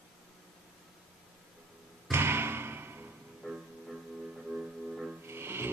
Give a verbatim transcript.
(no speech)